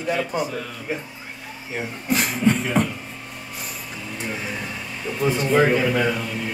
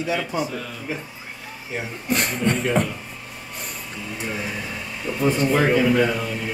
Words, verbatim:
You gotta pump it. You gotta, yeah. You know, you gotta, you gotta, you gotta put some work in it.